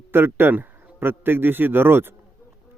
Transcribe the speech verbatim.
सत्तर टन प्रत्येक दिवशी दररोज